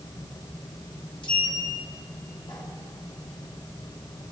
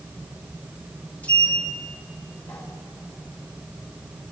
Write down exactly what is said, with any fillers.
(no speech)